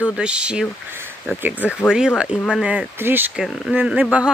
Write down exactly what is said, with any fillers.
до дощів, так як захворіла, і в мене трішки, не, не багато,